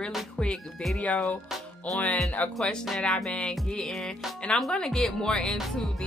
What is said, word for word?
really quick video on a question that I've been getting, and I'm gonna get more into the